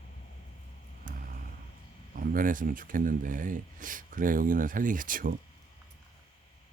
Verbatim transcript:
안 변했으면 좋겠는데 그래 여기는 살리겠죠.